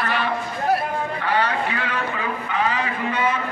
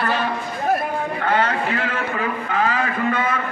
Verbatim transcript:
আট সুন্দর